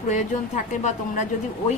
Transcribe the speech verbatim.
প্রয়োজন থাকে বা তোমরা যদি ওই